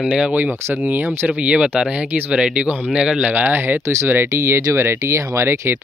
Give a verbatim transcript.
करने का कोई मकसद नहीं है, हम सिर्फ ये बता रहे हैं कि इस वैरायटी को हमने अगर लगाया है तो इस वैरायटी ये जो वैरायटी है हमारे खेत